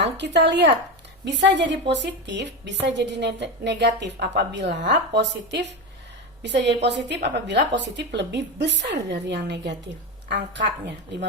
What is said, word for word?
Kita lihat, bisa jadi positif, bisa jadi negatif. Apabila positif, bisa jadi positif apabila positif lebih besar dari yang negatif. Angkanya lima